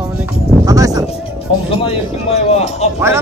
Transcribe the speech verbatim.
Қандайсың? Қомсына Еркінбаева.